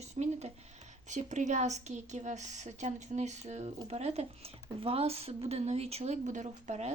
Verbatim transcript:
зміните, всі прив'язки, які вас тягнуть вниз, уберете, у вас буде новий чоловік, буде рух вперед.